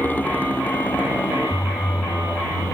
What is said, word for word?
(no speech)